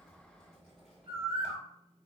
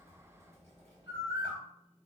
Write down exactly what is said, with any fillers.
(no speech)